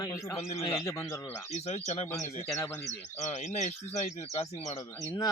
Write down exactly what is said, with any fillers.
ಇಲ್ಲಿ ಬಂದಿರಲಿಲ್ಲ, ಈ ಸರಿ ಚೆನ್ನಾಗಿ ಬಂದಿದೆ ಚೆನ್ನಾಗಿ ಬಂದಿದೆ. ಇನ್ನ ಎಷ್ಟು ದಿವಸ ಆಯ್ತು ಕ್ರಾಸಿಂಗ್ ಮಾಡೋದು? ಇನ್ನ